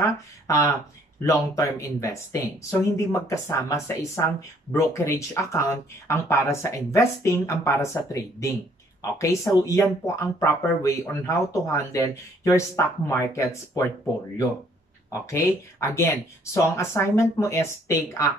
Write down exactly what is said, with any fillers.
uh, long-term investing. So, hindi magkasama sa isang brokerage account ang para sa investing, ang para sa trading. Okay, so iyan po ang proper way on how to handle your stock market's portfolio. Okay, again, so ang assignment mo is take a